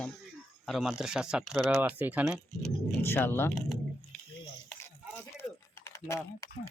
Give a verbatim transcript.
আরও মাদ্রাসার ছাত্ররাও আছে এখানে ইনশাআল্লাহ।